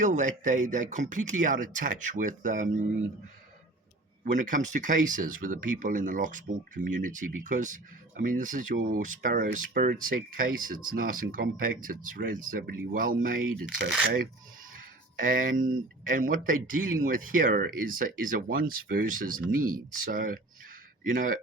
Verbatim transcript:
feel that they, they're completely out of touch with um, when it comes to cases with the people in the Lochsport community, because, I mean, this is your Sparrow Spirit Set case. It's nice and compact. It's relatively well made. It's okay. And and what they're dealing with here is a, is a wants versus need. So, you know,